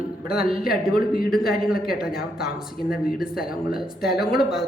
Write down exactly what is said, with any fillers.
ഇവിടെ നല്ല അടിപൊളി വീടും കാര്യങ്ങളൊക്കെ ആയിട്ടാണ് ഞാൻ താമസിക്കുന്ന വീട്. സ്ഥലങ്ങൾ സ്ഥലങ്ങളും